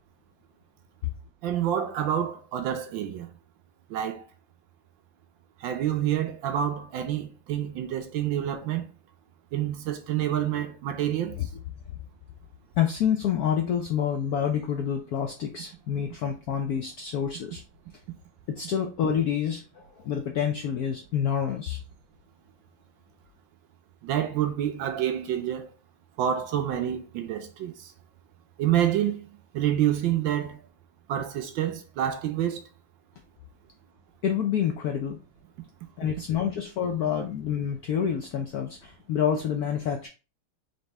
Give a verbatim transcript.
And what about others area? Like, have you heard about anything interesting development in sustainable ma- materials? I've seen some articles about biodegradable plastics made from plant based sources. It's still early days, but the potential is enormous. That would be a game changer for so many industries. Imagine reducing that persistence plastic waste. It would be incredible. And it's not just for about the materials themselves, but also the manufacturing.